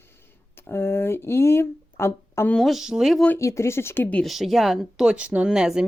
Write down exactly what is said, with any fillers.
І, а, а можливо і трішечки більше. Я точно не заміряла.